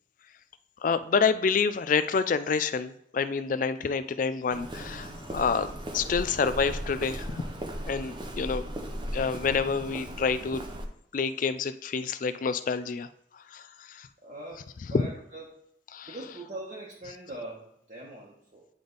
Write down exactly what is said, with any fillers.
Uh, but I believe retro generation, I mean the nineteen ninety-nine one, uh, still survive today. And you know, uh, whenever we try to play games, it feels like nostalgia. Uh, but uh, because two thousand expand uh, them also.